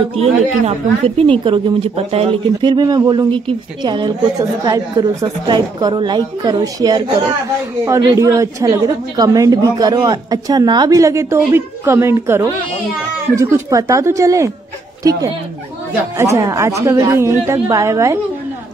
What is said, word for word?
होती है, लेकिन आप लोग फिर भी नहीं करोगे मुझे पता है, लेकिन फिर भी मैं बोलूंगी कि चैनल को सब्सक्राइब करो, सब्सक्राइब करो, लाइक करो, शेयर करो, और वीडियो अच्छा लगे तो कमेंट भी करो, और अच्छा ना भी लगे तो भी कमेंट करो, मुझे कुछ पता तो चले, ठीक है। अच्छा, आज का वीडियो यहीं तक, बाय बाय।